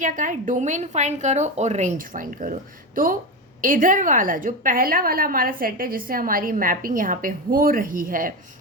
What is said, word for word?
क्या कहा है, डोमेन फाइंड करो और रेंज फाइंड करो। तो इधर वाला जो पहला वाला हमारा सेट है जिससे हमारी मैपिंग यहाँ पे हो रही है,